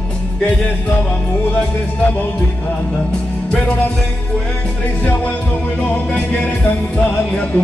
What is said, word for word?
que ella estaba muda, que estaba olvidada, pero la te encuentra y se ha vuelto muy loca y quiere cantarle a tu